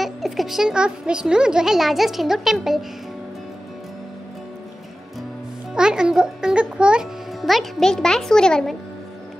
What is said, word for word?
Inscription of Vishnu जो है largest Hindu temple. और अंगखोर वट बिल्ट बाय सूर्यवर्मन।